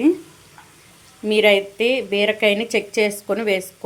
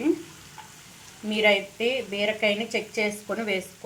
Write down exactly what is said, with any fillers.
మీరైతే బీరకాయని చెక్ చేసుకొని వేసుకో